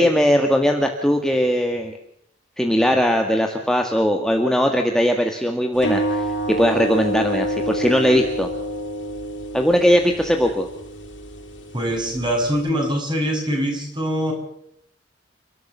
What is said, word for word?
¿Qué me recomiendas tú que similar a The Last of Us o, o alguna otra que te haya parecido muy buena que puedas recomendarme así, por si no la he visto? ¿Alguna que hayas visto hace poco? Pues las últimas dos series que he visto